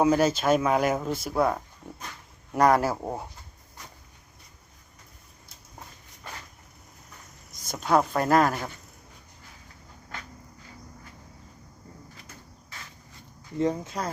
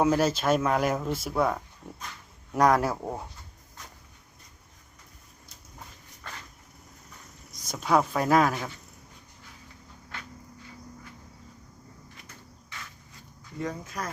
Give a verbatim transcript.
ก็ไม่ได้ใช้มาแล้วรู้สึกว่านานนะครับโอ้สภาพไฟหน้านะครับเลี้ยงข้าง